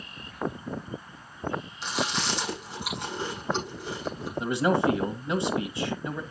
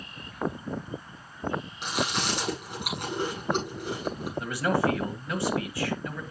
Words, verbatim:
There was no feel, no speech, no